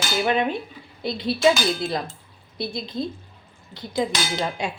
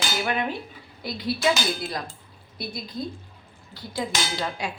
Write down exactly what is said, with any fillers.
এবার আমি এই ঘিটা দিয়ে দিলাম, এই যে ঘি ঘিটা দিয়ে দিলাম এক